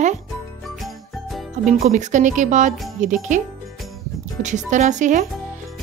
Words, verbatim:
है। अब इनको मिक्स करने के बाद ये देखिए कुछ इस तरह से है।